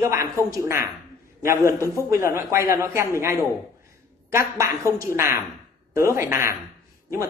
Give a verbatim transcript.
Các bạn không chịu làm, nhà vườn Tuấn Phúc bây giờ nó quay ra nó khen mình idol. Các bạn không chịu làm, tớ phải làm. Nhưng mà